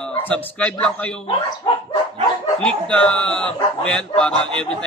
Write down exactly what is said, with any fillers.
Uh, subscribe lang kayo. Click the bell para every time